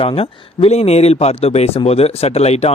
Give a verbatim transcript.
விலை நேரில் பார்த்து பேசும்போது சற்று லைட்டாக